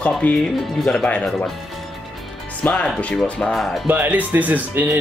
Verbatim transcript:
copy, you gotta buy another one. Smart, Bushiroad, smart. But at least this is